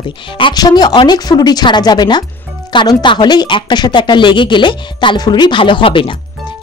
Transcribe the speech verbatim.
একসঙ্গে অনেক ফুলুরি ছাড়া যাবে না, কারণ তাহলে একটার সাথে একটা লেগে গেলে তাল ফুলুরি ভালো হবে না।